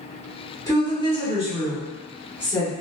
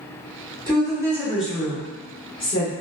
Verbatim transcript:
"To the visitors' room," said